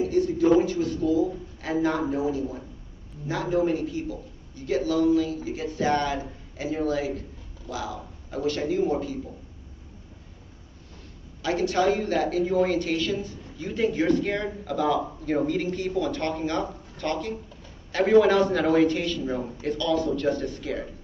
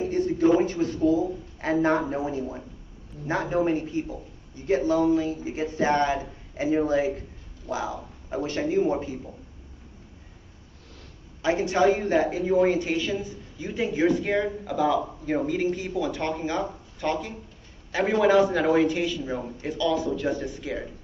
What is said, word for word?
is to go into a school and not know anyone, not know many people. You get lonely, you get sad, and you're like, wow, I wish I knew more people. I can tell you that in your orientations, you think you're scared about, you know, meeting people and talking up, talking. Everyone else in that orientation room is also just as scared.